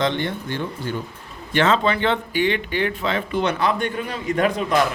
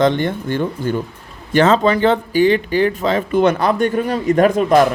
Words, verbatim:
डाल लिया zero zero. यहाँ पॉइंट के बाद eight eight five to one, आप देख रहे हो हम इधर से उतार रहे हैं।